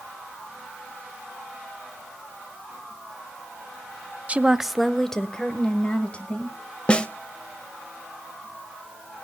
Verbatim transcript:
She walked slowly to the curtain and nodded to me.